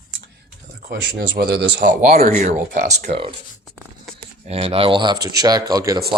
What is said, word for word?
The question is whether this hot water heater will pass code. And I will have to check. I'll get a flash